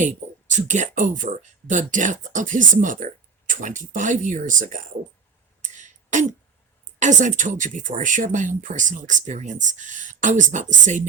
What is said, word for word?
able to get over the death of his mother twenty-five years ago. And as I've told you before, I shared my own personal experience. I was about the same